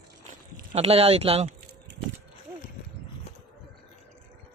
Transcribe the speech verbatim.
అట్లా కాదు ఇట్లాను